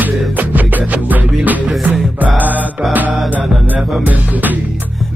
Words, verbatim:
perspective. We got the way we live. Bye bye, and I never meant to be.